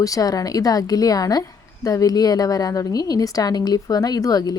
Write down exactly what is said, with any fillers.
ഉഷാറാണ്. ഇത് അഗിലിയാണ്. ഇതാ വലിയ ഇല വരാൻ തുടങ്ങി. ഇനി സ്റ്റാൻഡിങ് ലീഫ് വന്നാൽ ഇതും അഗിലി.